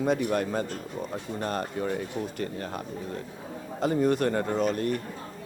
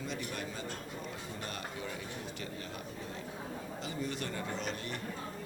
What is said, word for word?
မဲ့ဒီပိုင်းမဲ့တူပေါ့အခုနကပြောတဲ့ post တင်နေတဲ့ဟာမျိုးဆိုအဲ့လိုမျိုးဆိုရင်တော့တော်တော်လေး